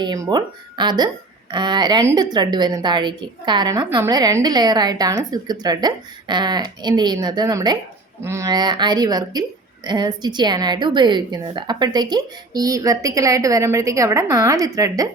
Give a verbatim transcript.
ചെയ്യുമ്പോൾ അത് രണ്ട് ത്രെഡ് വരും താഴേക്ക്. കാരണം നമ്മൾ രണ്ട് ലെയറായിട്ടാണ് സിൽക്ക് ത്രെഡ് എന്ത് ചെയ്യുന്നത് നമ്മുടെ അരി വർക്കിൽ സ്റ്റിച്ച് ചെയ്യാനായിട്ട് ഉപയോഗിക്കുന്നത്. അപ്പോഴത്തേക്ക് ഈ വെർട്ടിക്കലായിട്ട് വരുമ്പോഴത്തേക്ക് അവിടെ നാല് ത്രെഡ്